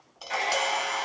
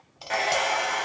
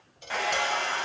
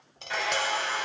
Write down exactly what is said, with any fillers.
(no speech)